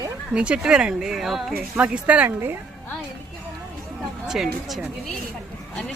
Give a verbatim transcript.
మీ చెట్టువేరండి? Okay, మాకు ఇస్తారండి? ఇచ్చేయండి ఇచ్చేయండి.